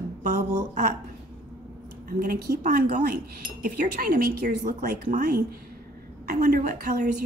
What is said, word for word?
bubble up. I'm gonna keep on going. If you're trying to make yours look like mine, I wonder what colors